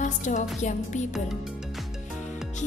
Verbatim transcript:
master of young people.